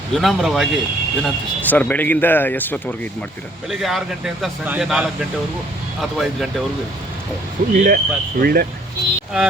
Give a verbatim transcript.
ವಿನಮ್ರವಾಗಿ ವಿನಂತಿಸ್ತೀವಿ. Sir ಬೆಳಗಿಂದ ಎಷ್ಟೊತ್ತವರೆಗೂ ಇದು ಮಾಡ್ತೀರಾ? ಬೆಳಗ್ಗೆ ಆರು ಗಂಟೆಯಿಂದ ಸಂಜೆ ನಾಲ್ಕು ಗಂಟೆವರೆಗೂ ಅಥವಾ ಐದು ಗಂಟೆವರೆಗೂ ಇರುತ್ತೆ. ಒಳ್ಳೆ ಒಳ್ಳೆ